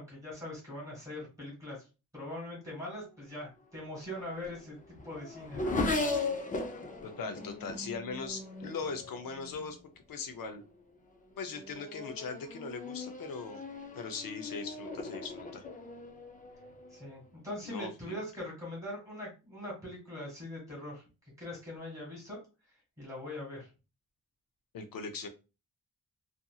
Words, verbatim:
aunque ya sabes que van a ser películas probablemente malas, pues ya te emociona ver ese tipo de cine. Total, total, sí, al menos lo ves con buenos ojos porque pues igual, pues yo entiendo que hay mucha gente que no le gusta, pero, pero sí, se disfruta, se disfruta. Sí, entonces si no, le tuvieras que recomendar una, una película así de terror que creas que no haya visto y la voy a ver. El coleccionista.